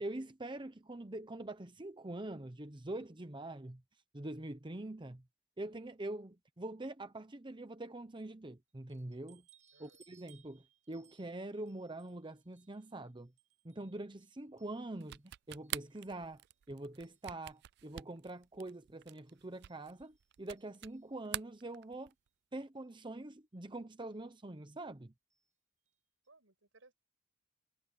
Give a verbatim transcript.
Eu espero que quando, de, quando bater cinco anos, dia dezoito de maio de dois mil e trinta, eu tenha, eu vou ter, a partir dali eu vou ter condições de ter, entendeu? Ou, por exemplo, eu quero morar num lugar assim, assim, assado. Então, durante cinco anos, eu vou pesquisar, eu vou testar, eu vou comprar coisas para essa minha futura casa, e daqui a cinco anos eu vou ter condições de conquistar os meus sonhos, sabe? Pô, muito interessante.